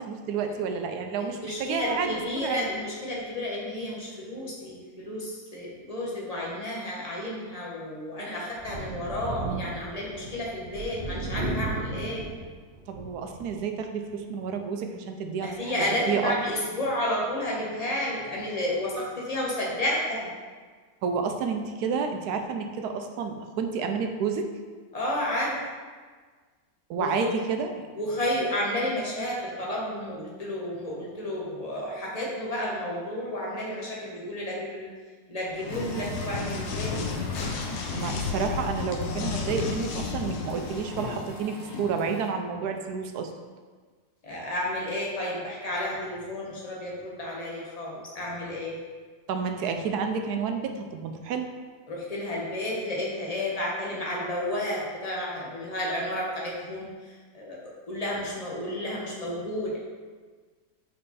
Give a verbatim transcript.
فلوس دلوقتي والّا لأ؟ يعني لو مش المشكلة محتاجاها عادي اللي هي المشكلة الكبيرة إن هي مش فلوسي، فلوس جوزي وعيناها عاينها وأنا أخدتها من وراه، يعني عاملة لي مشكلة في البيت، مانيش عارفة أعمل إيه. طب هو أصلًا إزاي تاخدي فلوس من ورا جوزِك عشان تدّيها ما هي لصاحبتِك؟ قالت لي هي بعد أ أسبوع على طول هاجيبها لِك، أنا وثقت فيها وصدّقتها. هو أصلًا أنتِ كده أنتِ عارفة إنِّك كده أصلًا خُنتِ أمانة جوزِك؟ آه عارفة. وخ وعادي كده؟ وخي عاملة لي مشاكل، طلبهم وقُلت له وقُلت له حكيت له بقى الموضوع وعاملة لي مشاكل وبيقول لي: "لا تجيب لا تجيبه لي لا تجيبه عندي في البيت." ما الصراحة أنا لو مكانه هاتضايق منِّك أصلًا إنِّك ما قُلتيليش ولا حطيتيني في الصورة، بعيدًا عن موضوع الفلوس أصلًا. أ أعمل إيه طيب؟ باحكي عليها تليفون مش راضية ترُد عليّا خالص، أعمل إيه؟ طب ما أنتِ أكيد عندِك عنوان بيتها، طب ما تروحي لها. رُحت لها البيت لقيتها إيه، باعتة لي مع البواب بتاع هاي العمارة بتاعتهم، آآ قُل لها مش مو قولي لها مش موجودة.